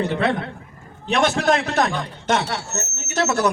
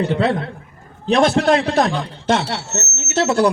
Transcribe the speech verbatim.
Правильно? Я вас питаю питання. Так. Не треба